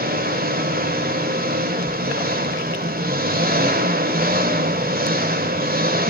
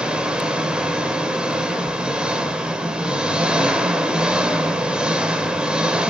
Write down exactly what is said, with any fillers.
(no speech)